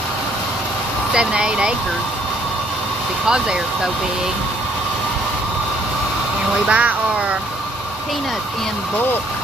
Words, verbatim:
seven, eight acres because they are so big. And we buy our peanuts in bulk.